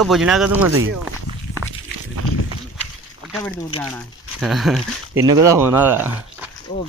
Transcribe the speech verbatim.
पुजना कदूं तुसीं बड़ी दूर जाना है तेन कदा होना